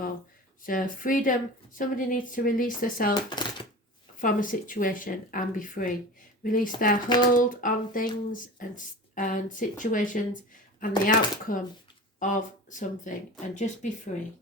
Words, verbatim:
So freedom, somebody needs to release themselves from a situation and be free. Release their hold on things and, and situations and the outcome of something and just be free.